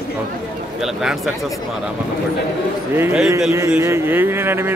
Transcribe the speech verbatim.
ఇలా grand success మా Ramanna birthday.